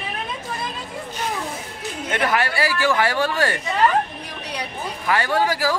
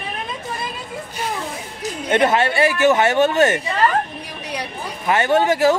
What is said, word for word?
একটু হাই, এই কেউ হাই বলবে? হাই বলবে কেউ?